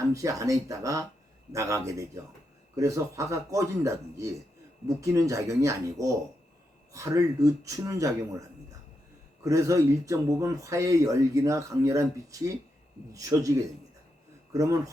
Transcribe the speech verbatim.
잠시 안에 있다가 나가게 되죠. 그래서 화가 꺼진다든지 묶이는 작용이 아니고 화를 늦추는 작용을 합니다. 그래서 일정 부분 화의 열기나 강렬한 빛이 늦춰지게 됩니다. 그러면